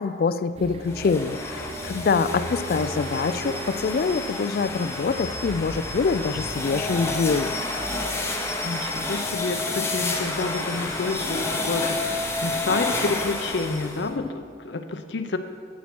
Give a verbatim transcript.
после переключения. Когда отпускаешь задачу, подсознание продолжает работать и может выдать даже свежие идеи. Ничего себе, кстати, никогда об этом не слышала, такое инсайт переключения, да, вот отпустить за